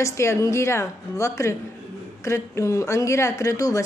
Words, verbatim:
अंगिरा वक्र अंगिरा क्रतु